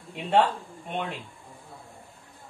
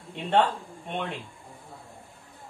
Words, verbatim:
in the morning.